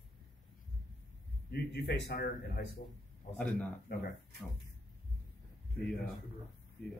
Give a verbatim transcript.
You you face Hunter in high school? Also? I did not. Okay. No. The uh, the uh,